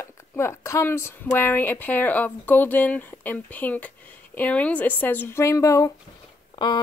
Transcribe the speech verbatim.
comes wearing a pair of golden and pink earrings. It says rainbow. Um,